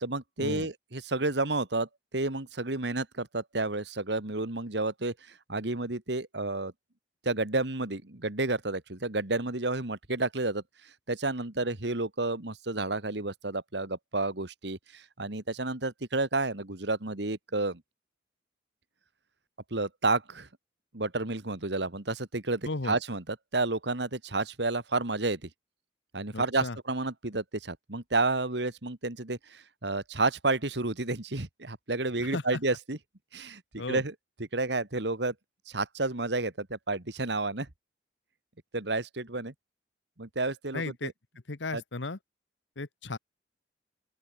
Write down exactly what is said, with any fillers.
तर मग ते हं. हे सगळे जमा होतात. ते मग सगळी मेहनत करतात त्यावेळेस सगळं मिळून मग जेव्हा ते आगीमध्ये ते अ, त्या गड्ड्यांमध्ये गड्डे करतात ॲक्चुअली. त्या गड्ड्यांमध्ये जेव्हा हे मटके टाकले जातात, त्याच्यानंतर हे लोकं मस्त झाडाखाली बसतात आपल्या गप्पा, गोष्टी आणि त्याच्यानंतर तिकडं काय आहे ना गुजरातमध्ये एक अ, आपलं ताक, बटर मिल्क म्हणतो ज्याला आपण, तसं तिकडं ते हो, हो. छाछ म्हणतात. त्या लोकांना ते छाछ प्यायला फार मजा येते आणि फार जास्त अच्छा. प्रमाणात पितात ते छाछ. मग त्यावेळेस मग त्यांचे ते अ, छाछ पार्टी सुरू होती त्यांची. आपल्याकडे वेगळी पार्टी असती. तिकडे हो. तिकडे काय ते लोकं छाछच्याच मजा घेतात त्या पार्टीच्या नावानं. एक तर ड्राय स्टेट पण आहे. मग त्यावेळेस ते नाही लोकं ते ते तिथे काय छाछ असतं ना, ते छा